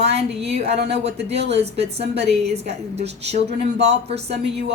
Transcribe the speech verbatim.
lying to you. I don't know what the deal is, but somebody has got, there's children involved for some of you